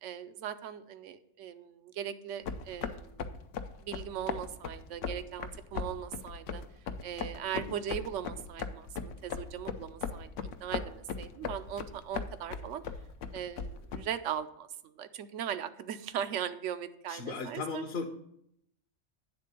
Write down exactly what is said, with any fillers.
Eee, zaten, hani, emm, gerekli, emm, bilgim olmasaydı, gerekli altyapım olmasaydı, eee, eğer hocayı bulamasaydım aslında, tez hocamı bulamasaydım, ikna edemeseydim ben on ta on kadar falan, eee, ret aldım aslında. Çünkü "Ne alaka?" dediler yani, biyomedikal Şimdi, ay, tam onu vesaire. sor